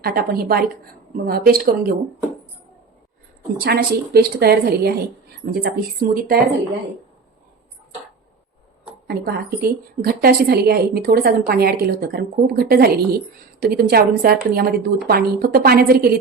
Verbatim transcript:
आता आपण ही बारीक पेस्ट करून घेऊ. छान अशी पेस्ट तयार झालेली आहे, म्हणजेच आपली स्मूदी तयार झालेली आहे. आणि पहा किती घट्ट अशी झालेली आहे. मी थोडंसं अजून पाणी ऍड केलं होतं कारण खूप घट्ट झालेली ही. तुम्ही तुमच्या आवडीनुसार तुम्ही यामध्ये दूध, पाणी, फक्त पाण्यात जरी केली